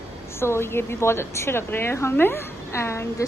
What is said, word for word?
सो so, ये भी बहुत अच्छे लग रहे हैं हमें। एंड